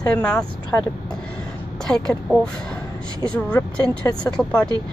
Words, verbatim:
her mouth, try to take it off. She's ripped into its little body.